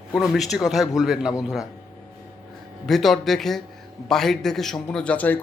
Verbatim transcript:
কোনো মিষ্টি কথায় ভুলবেন না বন্ধুরা। ভেতর দেখে বাহির দেখে সম্পূর্ণ যাচাই